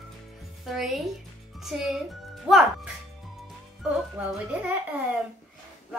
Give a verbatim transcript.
Three, two, one. Oh, well, we did it. Um,